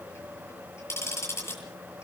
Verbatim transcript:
(no speech)